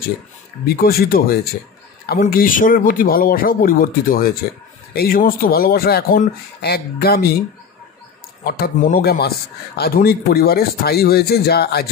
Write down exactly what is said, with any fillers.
বিকশিত হয়েছে, এমনকি ঈশ্বরের প্রতি ভালোবাসাও পরিবর্তিত হয়েছে। এই সমস্ত ভালোবাসা এখন একগামী অর্থাৎ মনোগ্যামাস আধুনিক পরিবারে স্থায়ী হয়েছে, যা আজ